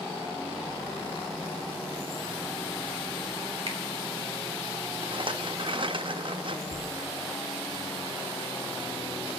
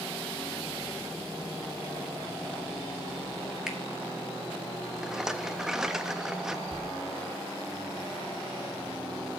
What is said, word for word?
(no speech)